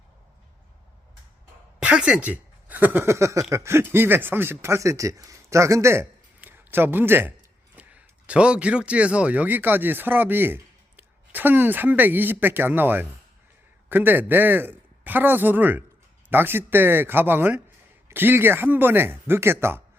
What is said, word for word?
팔 센티미터. 이백삼십팔 센티미터. 자, 근데 자, 문제. 저 기록지에서 여기까지 서랍이 천삼백이십 밖에 안 나와요. 근데 내 파라솔을, 낚싯대 가방을 길게 한 번에 넣겠다.